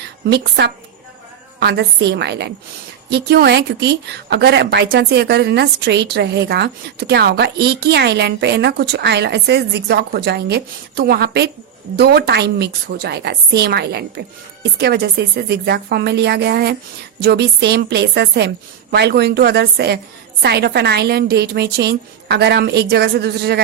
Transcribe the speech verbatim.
Mix up on the same island. ये क्यों है? क्योंकि अगर बाई चांस अगर ना स्ट्रेट रहेगा तो क्या होगा, एक ही आइलैंड पे ना कुछ आइलैंड ऐसे जिगजॉग हो जाएंगे तो वहां पे दो टाइम मिक्स हो जाएगा सेम आइलैंड पे। इसके वजह से इसे जिगजैग फॉर्म में लिया गया है। जो भी सेम प्लेसेस है, while going to other side of an island date में चेंज। अगर हम एक जगह से दूसरी जगह